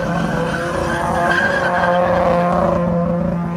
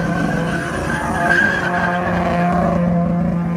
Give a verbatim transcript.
(no speech)